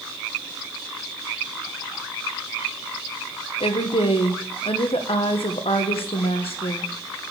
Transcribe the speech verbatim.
Every day, under the eyes of Argus the Master,